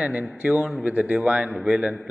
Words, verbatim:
and in tune with the divine will and plan.